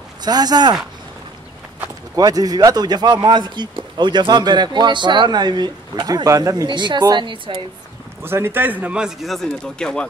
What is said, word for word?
Sasa kwaje hivi hata hujafaa maski au hujafaa mbele kwa corona hivi. Utipanda mijiko. Usanitize na maski sasa inatokea wapi?